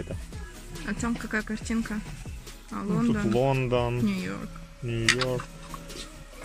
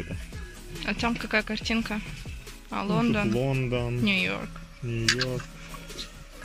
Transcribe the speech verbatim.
А там какая картинка? А, Лондон? Лондон. Нью-Йорк. Нью-Йорк.